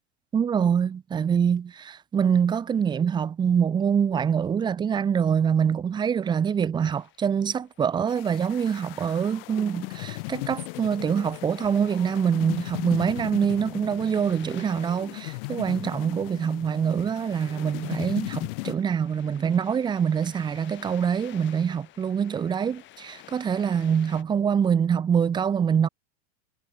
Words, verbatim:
Đúng rồi, tại vì mình có kinh nghiệm học một ngôn ngoại ngữ là tiếng Anh rồi, và mình cũng thấy được là cái việc mà học trên sách vở và giống như học ở các cấp ờ, tiểu học phổ thông ở Việt Nam mình học mười mấy năm đi nó cũng đâu có vô được chữ nào đâu. Cái quan trọng của việc học ngoại ngữ á, là mình phải học chữ nào là mình phải nói ra, mình phải xài ra cái câu đấy, mình phải học luôn cái chữ đấy. Có thể là học không qua mình học mười câu mà mình nói